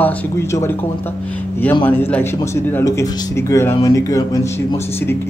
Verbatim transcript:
She go each over the counter. Yeah man, it's like she must see the look if she see the girl, and when the girl when she must see the